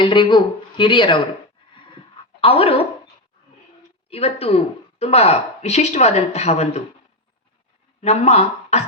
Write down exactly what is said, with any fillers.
ಎಲ್ರಿಗೂ ಹಿರಿಯರವರು. ಅವರು ಇವತ್ತು ತುಂಬಾ ವಿಶಿಷ್ಟವಾದಂತಹ ಒಂದು ನಮ್ಮ